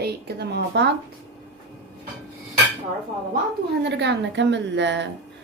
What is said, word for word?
دقايق كده مع بعض، نتعرفوا على بعض وهنرجع نكمل